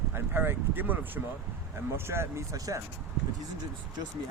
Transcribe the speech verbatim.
ein Perek Gimel of Shemot, and Moshe meets Hashem. But he isn't just, just meet